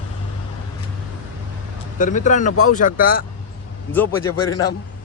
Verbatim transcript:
तर मित्रांनो पाहू शकता झोपेचे परिणाम.